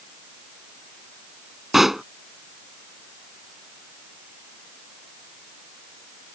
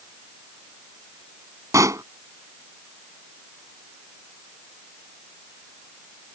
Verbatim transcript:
(no speech)